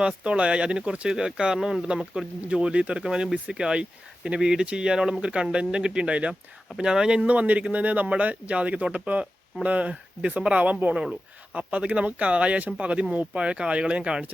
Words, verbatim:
മാസത്തോളമായി. അതിന് കുറച്ച് കാരണമുണ്ട്, നമുക്ക് കുറച്ച് ജോലി തിരക്കും ബിസിയൊക്കെ ആയി, പിന്നെ വീട് ചെയ്യാനുള്ള നമുക്കൊരു കണ്ടൻറ്റും കിട്ടിയിട്ടുണ്ടായില്ല. അപ്പോൾ ഞാൻ ഞാൻ ഇന്ന് വന്നിരിക്കുന്നത് നമ്മുടെ ജാതിക്കത്തോട്ടപ്പോൾ നമ്മുടെ ഡിസംബർ ആവാൻ പോകണേ ഉള്ളൂ. അപ്പോൾ അതൊക്കെ നമുക്ക് കായേശം പകുതി മൂപ്പായ കായകളെ ഞാൻ കാണിച്ചു